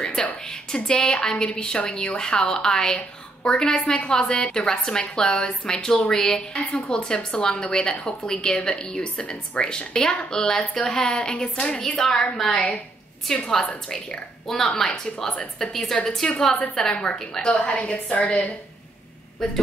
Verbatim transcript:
So today I'm going to be showing you how I organize my closet, the rest of my clothes, my jewelry, and some cool tips along the way that hopefully give you some inspiration. But yeah, let's go ahead and get started. These are my two closets right here. Well, not my two closets, but these are the two closets that I'm working with. Go ahead and get started with